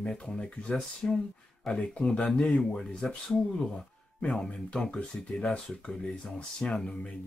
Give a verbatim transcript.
mettre en accusation, à les condamner ou à les absoudre, mais en même temps que c'est là ce que les anciens nommaient